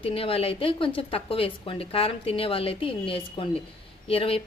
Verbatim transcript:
తినే వాళ్ళైతే కొంచెం తక్కువ వేసుకోండి, కారం తినే వాళ్ళైతే ఇన్ని వేసుకోండి. ఇరవై